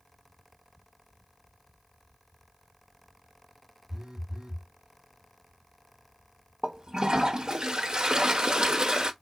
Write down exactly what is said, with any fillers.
(no speech)